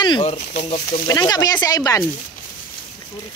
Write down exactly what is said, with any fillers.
Or tunggap-tunggap. Pinanggap niya si Ivan.